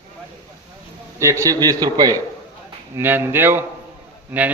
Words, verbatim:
एकशे वीस रुपये. ज्ञानदेव